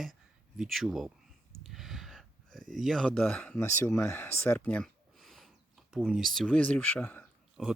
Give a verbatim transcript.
відчував. Ягода на сьоме серпня повністю визрівша,